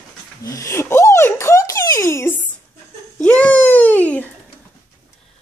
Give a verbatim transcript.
Oh, and cookies! Yay!